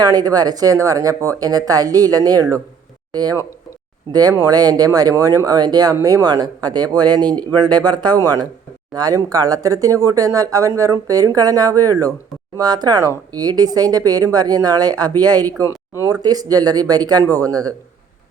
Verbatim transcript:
ആണിത് വരച്ചതെന്ന് പറഞ്ഞപ്പോൾ എന്നെ തല്ലിയില്ലെന്നേ ഉള്ളൂ. ദേ ദേ മോളെ, എൻ്റെ മരുമോനും അവൻ്റെ അമ്മയുമാണ്, അതേപോലെ നീ ഇവളുടെ ഭർത്താവുമാണ്. എന്നാലും കള്ളത്തരത്തിന് കൂട്ടുന്നാൽ അവൻ വെറും പെരും കള്ളനാവേ ഉള്ളൂ. മാത്രമാണോ ഈ ഡിസൈൻ്റെ പേരും പറഞ്ഞ് നാളെ അഭിയായിരിക്കും മൂർത്തീസ് ജ്വല്ലറി ഭരിക്കാൻ പോകുന്നത്.